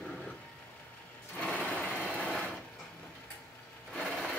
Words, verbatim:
(no speech)